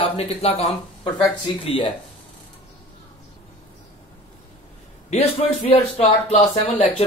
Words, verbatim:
आपने कितना काम परफेक्ट सीख लिया है। Dear students, we are start class seven lecture